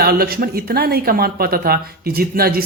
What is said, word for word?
और लक्ष्मण इतना नहीं कमा पाता था कि जितना जिस